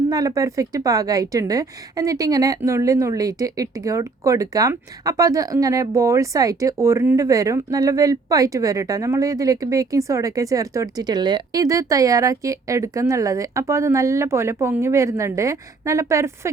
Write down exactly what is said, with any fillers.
നല്ല പെർഫെക്റ്റ് പാകമായിട്ടുണ്ട്. എന്നിട്ടിങ്ങനെ നുള്ളി നുള്ളിയിട്ട് ഇട്ട് കൊടുക്കാം. അപ്പോൾ അത് ഇങ്ങനെ ബോൾസായിട്ട് ഉരുണ്ട് വരും, നല്ല വലുപ്പമായിട്ട് വരും കേട്ടോ. നമ്മൾ ഇതിലേക്ക് ബേക്കിംഗ് സോഡയൊക്കെ ചേർത്ത് കൊടുത്തിട്ടില്ലേ ഇത് തയ്യാറാക്കി എടുക്കുന്നുള്ളത്. അപ്പോൾ അത് നല്ല പോലെ പൊങ്ങി വരുന്നുണ്ട്, നല്ല പെർഫെക്റ്റ്